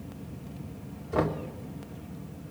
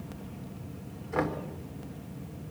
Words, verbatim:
(no speech)